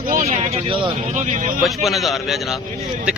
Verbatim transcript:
पचपन हजार रुपया जनाब।